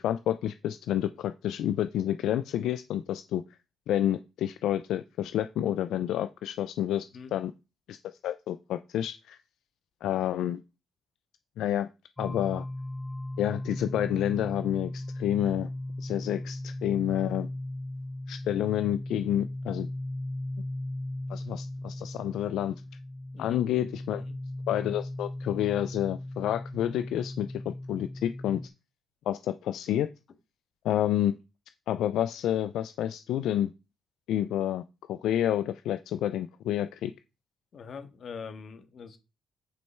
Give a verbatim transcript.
verantwortlich bist, wenn du praktisch über diese Grenze gehst und dass du, wenn dich Leute verschleppen oder wenn du abgeschossen wirst, Mhm. dann ist das halt so praktisch. Ähm, naja, aber ja, diese beiden Länder haben ja extreme, sehr, sehr extreme Stellungen gegen, also was, was, was das andere Land Mhm. angeht. Ich meine, wir Mhm. wissen beide, dass Nordkorea sehr fragwürdig ist mit ihrer Politik und was da passiert. Ähm, aber was, äh, was weißt du denn über Korea oder vielleicht sogar den Koreakrieg? Aha, ähm, also